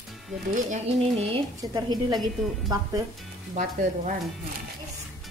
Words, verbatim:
Jadi yang ini nih, si terhidup lagi tuh butter. Butter tuh kan.